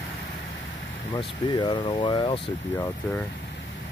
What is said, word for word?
It must be. I don't know why else it'd be out there.